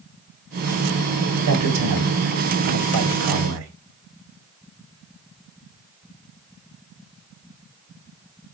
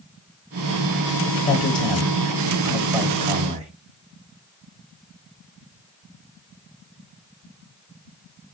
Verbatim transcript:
Chapter ten. A Fight Finally.